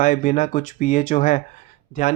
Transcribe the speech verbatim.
बिना कुछ पिए जो है ध्यान